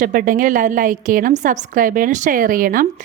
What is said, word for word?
ഇഷ്ടപ്പെട്ടെങ്കിൽ എല്ലാവരും ലൈക്ക് ചെയ്യണം, സബ്സ്ക്രൈബ് ചെയ്യണം, ഷെയർ ചെയ്യണം.